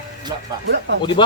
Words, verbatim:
Wala pa. Wala pa. O di ba?